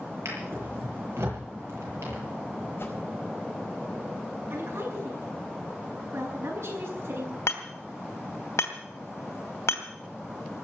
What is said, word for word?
Well, how would you use the city?